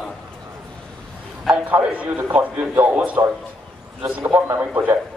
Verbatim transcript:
I encourage you to contribute your own stories to the Singapore Memory Project.